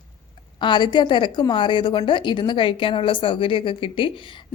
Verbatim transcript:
ആദ്യത്തെ ആ തിരക്ക് മാറിയത് കൊണ്ട് ഇരുന്ന് കഴിക്കാനുള്ള സൗകര്യമൊക്കെ കിട്ടി.